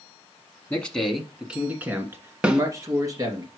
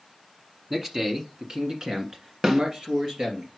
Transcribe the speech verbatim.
Next day, the king decamped and marched towards Devon.